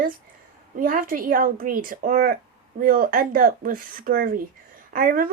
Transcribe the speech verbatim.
We have to eat our greens or we'll end up with scurvy. I remember